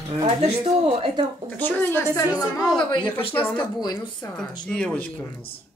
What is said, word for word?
А это что? Это так что она не оставила малого и не пошла с тобой? Ну, Саш, это девочка у нас.